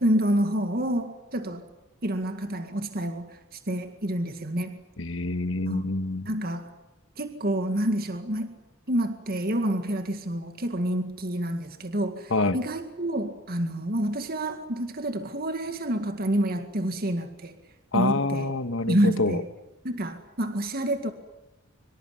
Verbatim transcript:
運動の方をちょっといろんな方にお伝えをしているんですよね。ええ、なんか結構なんでしょう、まあ、今ってヨガもピラティスも結構人気なんですけど、はい。意外とあの、まあ、私はどっちかというと高齢者の方にもやってほしいなって思っああ、ていなるほまして、ど。なんか、まあ、おしゃれと。